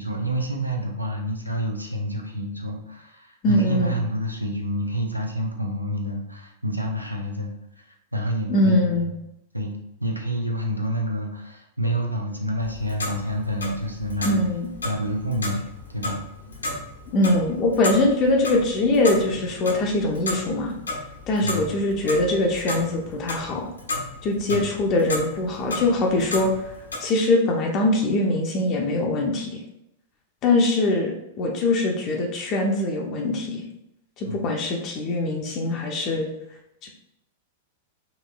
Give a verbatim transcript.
做，因为现在的话，你只要有钱就可以做，你可以买很嗯多的水军，你可以砸钱捧红你的你家的孩子，然后也可以，嗯对，也可以有很多那个没有脑子的那些脑残粉，就是来嗯。来维护你，对吧？嗯，我本身觉得这个职业就是说它是一种艺术嘛，但是我嗯就是觉得这个圈子不太好，就接触的人不好。就好比说，其实本来当体育明星也没有问题，但是我就是觉得圈子有问题，就不嗯。管是体育明星还是